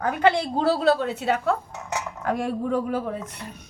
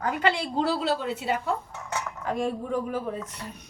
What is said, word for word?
আমি খালি এই গুঁড়োগুলো করেছি, দেখো আমি এই গুঁড়োগুলো করেছি।